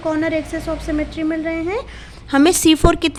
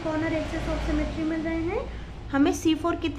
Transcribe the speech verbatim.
Corner access of symmetry मिल रहे हैं। हमें सी फोर कितने